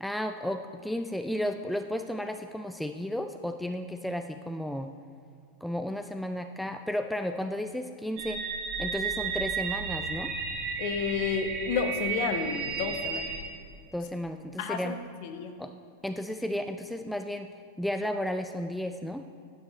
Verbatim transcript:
Ah, o, o quince. ¿Y los, los puedes tomar así como seguidos o tienen que ser así como, como una semana acá? Pero espérame, cuando dices quince, entonces son tres semanas, ¿no? Eh, no, serían dos semanas. Dos semanas. Entonces Ajá, serían... son quince días. o- Entonces sería, entonces más bien días laborales son diez, ¿no?